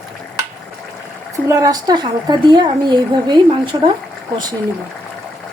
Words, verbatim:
চুলার আঁচটা হালকা দিয়ে আমি এইভাবেই মাংসটা কষিয়ে নেব।